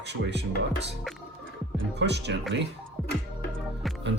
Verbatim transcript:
actuation box and push gently until